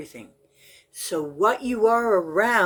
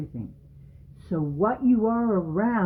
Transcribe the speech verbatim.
everything. So what you are around